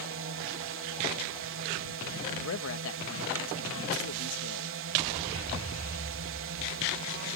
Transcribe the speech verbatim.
The river at that point.